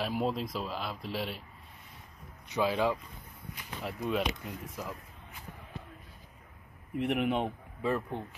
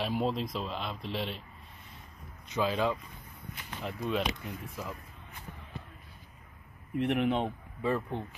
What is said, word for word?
I'm molding, so I have to let it dry it up. I do gotta clean this up. If you didn't know, bird poop